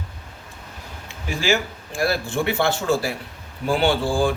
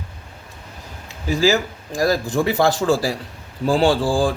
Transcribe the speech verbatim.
इसलिए जो भी फास्ट फूड होते हैं, मोमोज हो,